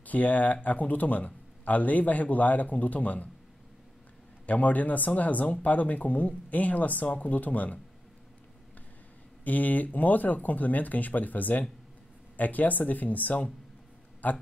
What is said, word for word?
que é a conduta humana. A lei vai regular a conduta humana. É uma ordenação da razão para o bem comum em relação à conduta humana. E um outro complemento que a gente pode fazer é que essa definição